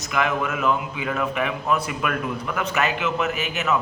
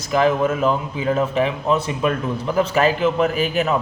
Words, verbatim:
Sky over a long period of time और simple tools. मतलब sky के ऊपर एक है ना